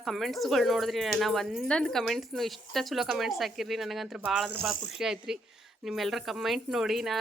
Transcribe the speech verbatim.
ಕಮೆಂಟ್ಸ್ಗಳು ನೋಡಿದ್ರಿ ನಾನು ಒಂದೊಂದು ಕಮೆಂಟ್ಸ್ನು ಇಷ್ಟ ಚಲೋ ಕಮೆಂಟ್ಸ್ ಹಾಕಿರ್ರಿ ನನಗಂತೂ ಭಾಳ ಅಂದ್ರೆ ಭಾಳ ಖುಷಿ ಆಯ್ತು ರೀ ನಿಮ್ಮೆಲ್ಲರ ಕಮೆಂಟ್ ನೋಡಿ ನಾ